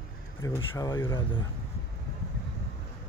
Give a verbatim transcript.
prevršavaju radove.